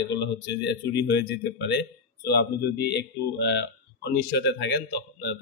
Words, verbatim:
এগুলো হচ্ছে যে চুরি হয়ে যেতে পারে। সো আপনি যদি একটু অনিশ্চয়তা থাকেন তখন